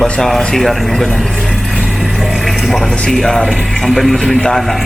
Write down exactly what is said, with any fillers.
Sa C R nyo, ganun. Diba ka sa C R, tambay mo na sa bintana.